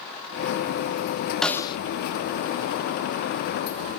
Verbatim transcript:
(no speech)